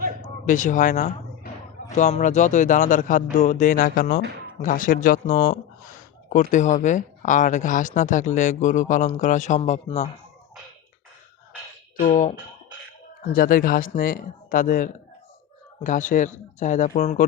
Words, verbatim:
বেশি হয় না। তো আমরা যতই দানাদার খাদ্য দেই না কেন, ঘাসের যত্ন করতে হবে, আর ঘাস না থাকলে গরু পালন করা সম্ভব না। তো যাদের ঘাস নেই তাদের ঘাসের চাহিদা পূরণ করতে